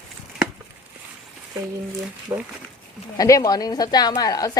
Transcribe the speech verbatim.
ใจเย็นๆเบิ้งอันเดียวหมอหนึ่งเขาเจ้ามาแล้วเอาใส่